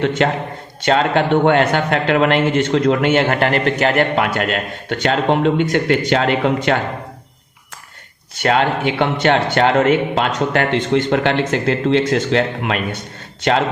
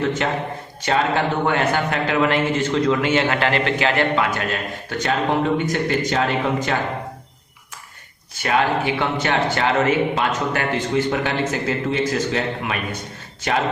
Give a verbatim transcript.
तो चार चार का दो को ऐसा फैक्टर बनाएंगे जिसको जोड़ने या घटाने पे क्या आ जाए, पाँच आ जाए। तो चार को हम लोग लिख सकते हैं चार एकम चार, चार एकम चार, चार और एक पाँच होता है, तो इसको इस प्रकार लिख सकते हैं टू एक्स स्क्वायर माइनस चार